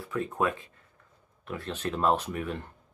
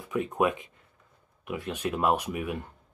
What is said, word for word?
pretty quick. Don't know if you can see the mouse moving